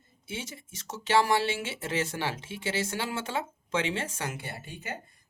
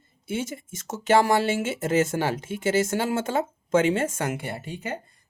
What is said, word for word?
Is इसको क्या मान लेंगे, रेशनल। ठीक है, रेशनल मतलब परिमेय संख्या। ठीक है,